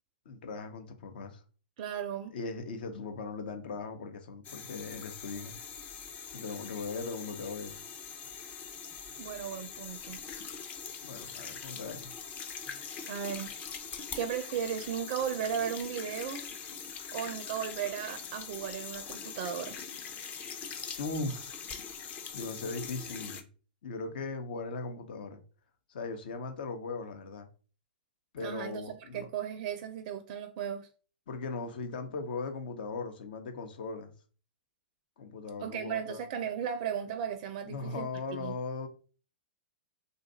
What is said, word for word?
Raja con tus papás. Claro. Y, es- y si a tu papá no le dan trabajo porque son, porque eres su hija. Y todo el mundo te odia, todo el mundo te odia. Bueno, buen punto. Bueno, a ver, pregunta de eso. A ver, ¿qué prefieres? ¿Nunca volver a ver un video o nunca volver a, a jugar en una computadora? Uf, yo no sé, difícil. Yo creo que jugar en la computadora. O sea, yo soy amante de los juegos, la verdad. Ajá, entonces, Pero ¿por qué no, escoges esa si te gustan los juegos? porque no soy tanto de juegos de computador, soy más de consolas. Computador Ok, no bueno, juego entonces tanto. cambiamos la pregunta para que sea más difícil para No, ti. no.